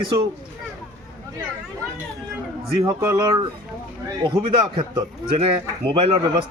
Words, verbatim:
কিছু যিসকলৰ অসুবিধাৰ ক্ষেত্ৰত যেনে মোবাইলৰ ব্যৱস্থা